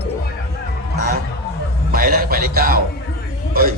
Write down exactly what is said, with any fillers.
หมายเลขหมายเลขเก้าเฮ้ย